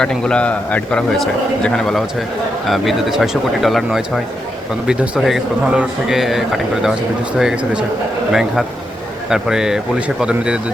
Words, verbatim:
কাটিংগুলো add করা হয়েছে, যেখানে বলা হচ্ছে বিদ্যুতে ছয়শো কোটি ডলার নয় ছয় বিধ্বস্ত হয়ে গেছে। প্রথম আলোর থেকে কাটিং করে দেওয়া হচ্ছে, বিধ্বস্ত হয়ে গেছে দেশের ব্যাংক খাত, তারপরে পুলিশের পদোন্নতিতে